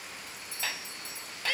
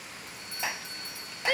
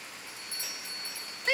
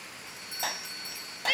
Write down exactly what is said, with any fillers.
(no speech)